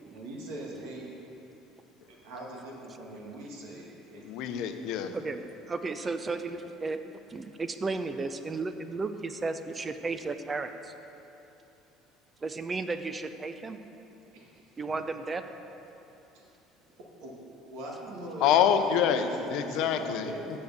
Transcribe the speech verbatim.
When he says hate, how is it different from when we say hate? We hate, yeah. Okay, okay. So, so in, uh, explain me this. In Luke, in Luke, he says you should hate your parents. Does he mean that you should hate them? You want them dead? What? Oh, yeah, exactly.